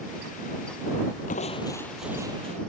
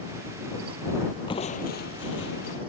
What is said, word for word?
(no speech)